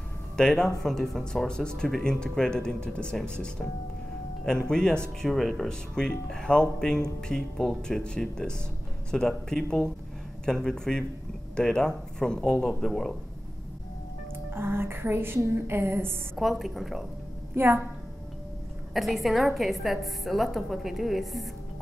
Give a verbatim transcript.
data from different sources to be integrated into the same system. And we as curators, we helping people to achieve this so that people can retrieve data from all over the world. Uh, curation is quality control. Yeah. At least in our case, that's a lot of what we do is